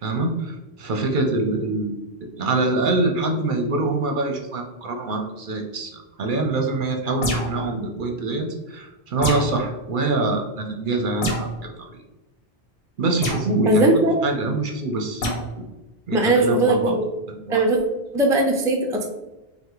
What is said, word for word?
فاهمة؟ ففكرة ال... ال... على الأقل لحد ما يكبروا هما بقى يشوفوا هيفكروا معاكوا ازاي، بس حاليا لازم هي تحاول تقنعهم بالبوينت ديت عشان هو ده الصح، وهي هتتجازى يعني بجد عليه. بس يشوفوه بس يعني، كل انت، حاجة هم يشوفوه بس، ما انا مش يتكلموا مع واخده بعض بالي، قدام انا بعض. مش واخده بقى نفسيه الاطفال